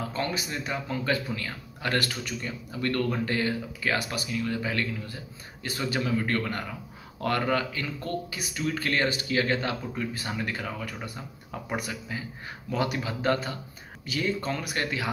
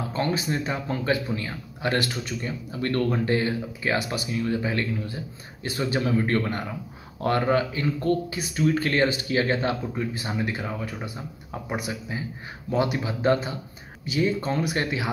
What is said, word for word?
कांग्रेस नेता पंकज पुनिया अरेस्ट हो चुके हैं। अभी दो घंटे के आसपास की न्यूज़ है, पहले की न्यूज़ है इस वक्त जब मैं वीडियो बना रहा हूँ। और इनको किस ट्वीट के लिए अरेस्ट किया गया था, आपको ट्वीट भी सामने दिख रहा होगा, छोटा सा आप पढ़ सकते हैं, बहुत ही भद्दा था। ये कांग्रेस का इतिहास